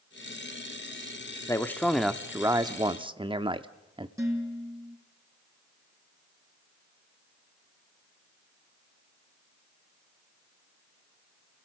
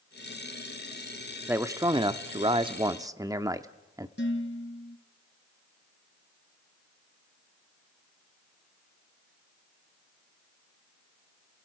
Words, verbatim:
They were strong enough to rise once in their might, and